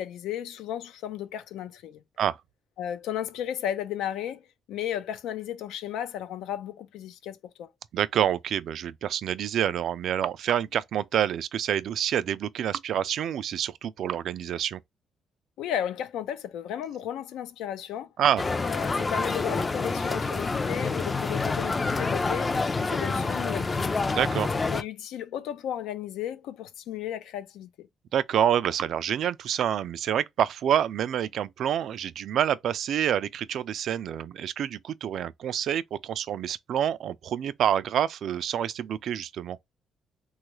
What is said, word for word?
réalisé, souvent sous forme de cartes d'intrigue. Ah! Heu, t'en inspirer, ça aide à démarrer, mais heu, personnaliser ton schéma, ça le rendra beaucoup plus efficace pour toi. D'accord, OK, bah, je vais le personnaliser alors, hein. Mais alors, faire une carte mentale, est-ce que ça aide aussi à débloquer l'inspiration ou c'est surtout pour l'organisation? Oui, alors une carte mentale, ça peut vraiment relancer l'inspiration. Ah! Heu, ça permet de repérer sur l'actualité ou des couleurs et de créer une petite solution directe, tu vois? D'accord. Elle est utile autant pour organiser que pour stimuler la créativité. D'accord, ouais, bah, ça a l'air génial tout ça, hein. Mais c'est vrai que parfois, même avec un plan, j'ai du mal à passer à l'écriture des scènes. Heu, est-ce que du coup, tu aurais un conseil pour transformer ce plan en premier paragraphe, heu, sans rester bloqué justement?